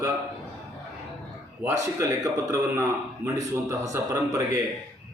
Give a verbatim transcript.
ವಾರ್ಷಿಕ ಲೆಕ್ಕಪತ್ರವನ್ನು ಮಂಡಿಸುವಂತಹ ಹೊಸ ಪರಂಪರೆಗೆ